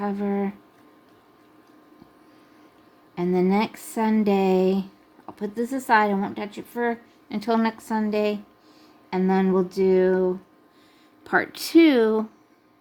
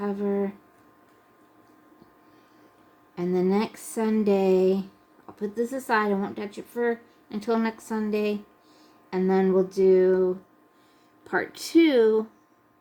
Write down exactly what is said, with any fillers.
cover. And the next Sunday, I'll put this aside. I won't touch it for until next Sunday. And then we'll do part two